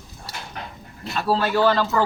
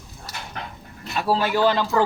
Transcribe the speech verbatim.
Ako may gawa ng program.